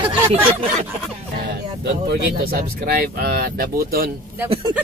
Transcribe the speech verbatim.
Uh, don't forget to subscribe uh, the button.